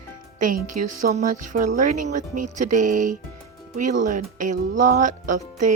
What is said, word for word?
Thank you so much for learning with me today. We learned a lot of things.